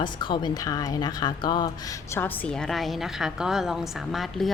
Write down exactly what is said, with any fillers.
คอเวนไทน์นะคะก็ชอบสีอะไรนะคะก็ลองสามารถเลือก